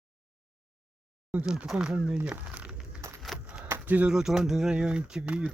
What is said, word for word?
영상 북한 설명이요. 제대로 돌아온 등산 여행 티비